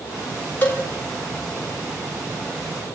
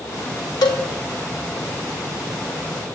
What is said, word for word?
(no speech)